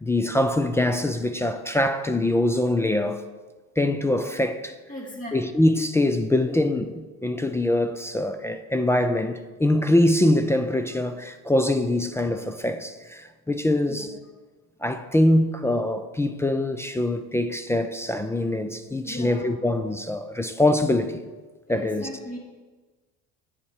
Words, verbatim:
These harmful gases, which are trapped in the ozone layer, tend to affect the Exactly. heat stays built in into the Earth's uh, e- environment, increasing the temperature, causing these kind of effects, which is, I think, uh, people should take steps. I mean, it's each and Yeah, everyone's uh, responsibility. That is, exactly.